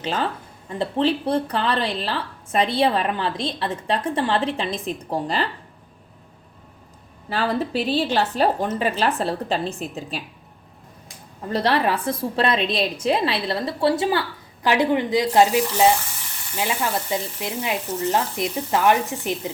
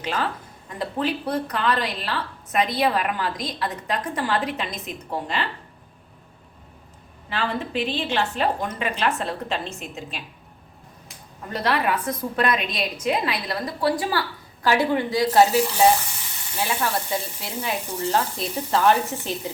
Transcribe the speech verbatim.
சேர்த்துக்கலாம். அந்த புளிப்பு காரம் எல்லாம் சரியாக வர மாதிரி அதுக்கு தகுந்த மாதிரி தண்ணி சேர்த்துக்கோங்க. நான் வந்து பெரிய கிளாஸில் ஒன்றரை கிளாஸ் அளவுக்கு தண்ணி சேர்த்துருக்கேன். அவ்வளோதான், ரசம் சூப்பராக ரெடி ஆகிடுச்சு. நான் இதில் வந்து கொஞ்சமாக கடுகுழுந்து, கருவேப்பிலை, மிளகாய் வத்தல், பெருங்காயத்தூள்லாம் சேர்த்து தாளித்து சேர்த்துருக்கேன்.